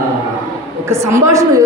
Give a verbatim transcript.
ఒక సంభాషణ